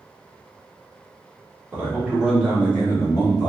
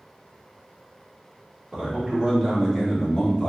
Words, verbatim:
But I hope to run down again in a month.